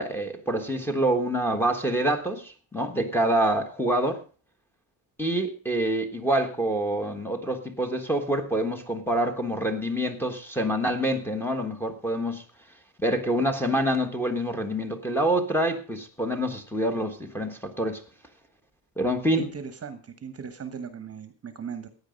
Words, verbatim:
eh, por así decirlo, una base de datos, ¿no? De cada jugador. Y eh, igual con otros tipos de software podemos comparar como rendimientos semanalmente, ¿no? A lo mejor podemos ver que una semana no tuvo el mismo rendimiento que la otra y pues ponernos a estudiar los diferentes factores. Pero en fin. Qué interesante, qué interesante lo que me, me comentan.